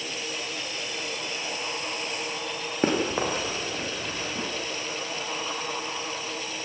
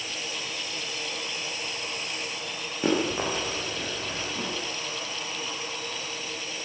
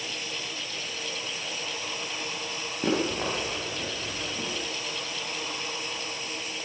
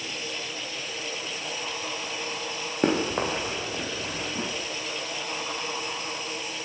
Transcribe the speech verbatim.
(no speech)